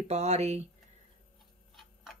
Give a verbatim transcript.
body.